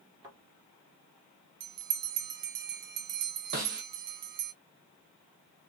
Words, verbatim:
(no speech)